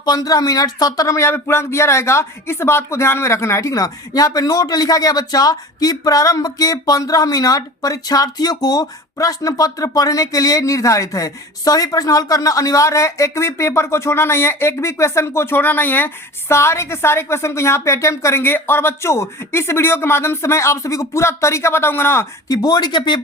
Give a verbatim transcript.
पंद्रह मिनट सत्तर नंबर यहाँ पे पूर्णांक दिया रहेगा, इस बात को ध्यान में रखना है, ठीक ना। यहाँ पे नोट लिखा गया बच्चा कि प्रारंभ के पंद्रह मिनट परीक्षार्थियों को प्रश्न पत्र पढ़ने के लिए निर्धारित है। सभी प्रश्न हल करना अनिवार्य है, एक भी पेपर को छोड़ना नहीं है, एक भी क्वेश्चन को छोड़ना नहीं है, सारे के सारे क्वेश्चन को यहाँ पे अटेम्प्ट करेंगे। और बच्चों इस वीडियो के माध्यम से मैं आप सभी को पूरा तरीका बताऊंगा ना कि बोर्ड के पेपर